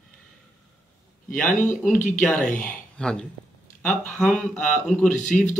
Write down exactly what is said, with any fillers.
यानी उनकी क्या राय है। हाँ जी। अब हम आ, उनको रिसीव